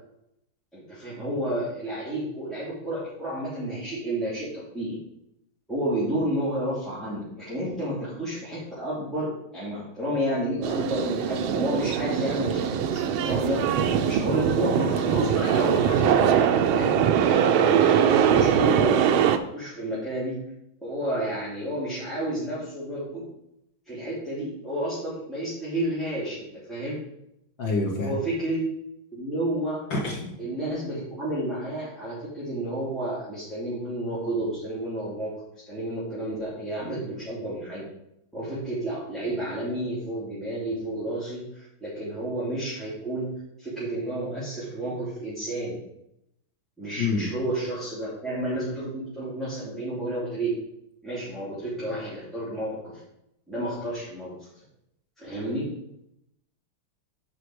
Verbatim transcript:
انت فاهم، هو لعيب كو- لعيب الكره الكره عامه لا هي شيء الا شيء ترفيهي. هو بيدور ان هو يرفع عنك، لكن انت ما تاخدوش في حته اكبر. يعني مع احترامي يعني ليه برضه للكابتن، هو مش عايز ياخد افريقيا، مش هقول لك هو مش في المكانه دي. هو يعني هو مش عاوز نفسه انه يكون في الحته دي، هو اصلا ما يستاهلهاش. انت فاهم. ايوه هو فاهم. فكره ان هو الناس بتتعامل معاه على فكره ان هو مستنيين منه ان هو قدوه، مستنيين منه هو موقف، مستنيين منه الكلام ده. يا عم انتوا مش اكبر من حاجه. هو فكره لع- لعيب عالمي فوق دماغي فوق راسي، لكن هو مش هيكون فكره ان هو مؤثر في موقف انساني. مش مش امم. هو الشخص ده. دايما الناس بتربط بتربط مثلا بينه وبين ابو تريكه. ماشي، ما هو ابو تريكه واحد اختار الموقف، ده ما اختارش الموقف. فاهمني.